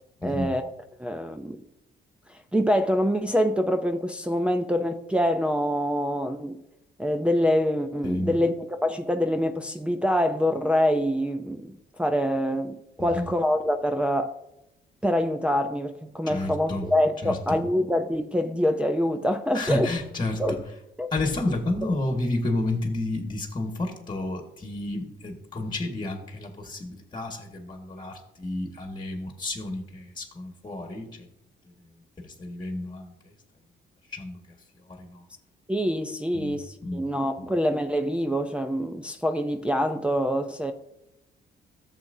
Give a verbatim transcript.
Mhm. Eh, ehm, ripeto, non mi sento proprio in questo momento nel pieno eh, delle, delle Sì. mie capacità, delle mie possibilità e vorrei fare Mhm. qualcosa per, per aiutarmi, perché come il famoso Certo, detto, certo. aiutati che Dio ti aiuta. Certo. Alessandra, quando vivi quei momenti di, di sconforto, ti eh, concedi anche la possibilità, sai, di abbandonarti alle emozioni che escono fuori, cioè te, te le stai vivendo anche, stai lasciando che affiorino. Sì, sì, Mm, sì, mm, no, quelle me le vivo, cioè mh, sfoghi di pianto, se